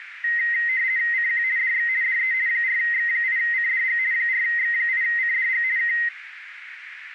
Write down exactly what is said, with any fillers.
(no speech)